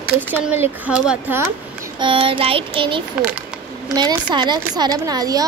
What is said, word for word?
question में लिखा हुआ था राइट एनी फोर, मैंने सारा का सारा बना दिया